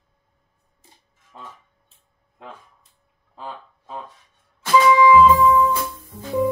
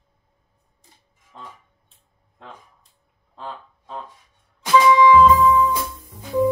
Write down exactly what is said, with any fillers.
啊，这样，啊啊。